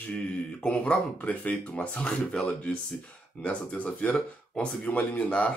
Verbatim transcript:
de, como o próprio prefeito Marcelo Crivella disse nessa terça-feira, conseguiu uma liminar